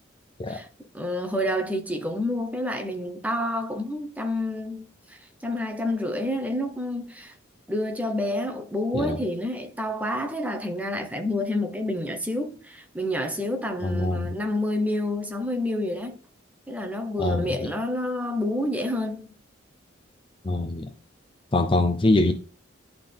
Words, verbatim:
Dạ. Ờ, hồi đầu thì chị cũng mua cái loại bình to cũng trăm trăm hai trăm rưỡi á, đến lúc đưa cho bé bú ấy, Dạ. thì nó lại to quá, thế là thành ra lại phải mua thêm một cái bình nhỏ xíu, bình nhỏ xíu tầm À, năm mươi mi li lít sáu mươi mi li lít gì đấy, thế là nó vừa à, miệng, dạ. nó nó bú dễ hơn. À, dạ. còn còn ví dụ